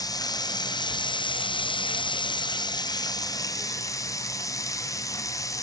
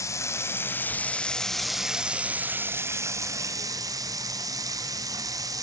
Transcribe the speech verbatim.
(no speech)